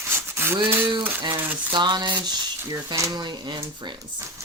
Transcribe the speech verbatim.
woo and astonish your family and friends.